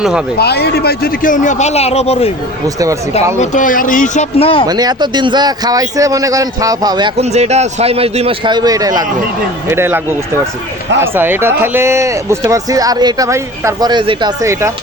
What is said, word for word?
হবে ভাই ভাই যদি কেউ নিয়ে পালা আরো বড় হইবে বুঝতে পারছি পালবো তো আর হিসাব না মানে এত দিন যা খাওয়াইছে মনে করেন ফাও ফাও এখন যেটা ছয় মাস দুই মাস খাওয়াইবে এটাই লাগবে এটাই লাগবে বুঝতে পারছি আচ্ছা এটা তাহলে বুঝতে পারছি আর এটা ভাই তারপরে যেটা আছে এটা